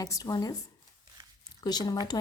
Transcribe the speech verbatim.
Next one is question number twenty.